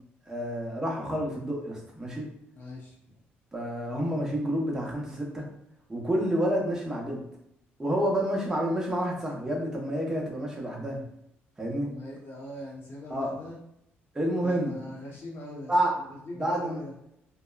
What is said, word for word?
آه راح اخرج في الدق يا اسطى، ماشي. ماشي. فهم ماشيين جروب بتاع خمسه سته، وكل ولد ماشي مع بنت، وهو بقى ماشي مع ماشي مع واحد صاحبه. يا ابني طب ما هي كده تبقى ماشيه لوحدها، فاهمني؟ ما هي- اه يعني سيبها اه. لوحدها. المهم، غشيمة أوي يا اسطى، بعد غشيمة بعد أوي ما ده.